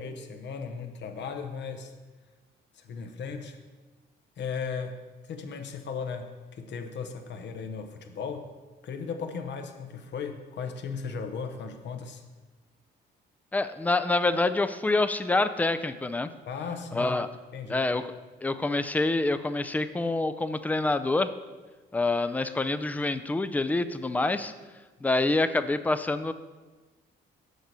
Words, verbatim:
meio de semana, muito trabalho, mas seguindo em frente. É, recentemente você falou, né, que teve toda essa carreira aí no futebol. Eu queria entender um pouquinho mais como que foi, quais times você jogou, afinal de contas. É, na, na verdade eu fui auxiliar técnico, né? Ah, sim. Uh, entendi. É, eu, eu comecei, eu comecei com, como treinador uh, na escolinha do Juventude ali e tudo mais. Daí acabei passando